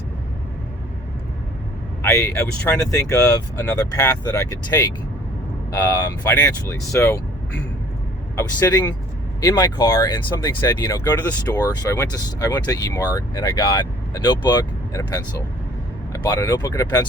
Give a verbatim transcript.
I, I was trying to think of another path that I could take um, financially. So I was sitting in my car and something said, you know, go to the store. So I went to I went to E-Mart and I got a notebook and a pencil. I bought a notebook and a pencil.